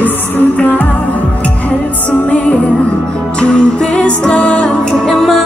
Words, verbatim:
Bist du da, hältst du mir, du bist da für immer.